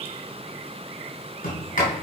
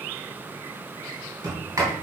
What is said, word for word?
(no speech)